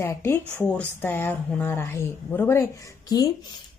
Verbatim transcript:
Static force तयार होणार आहे. बरोबर आहे की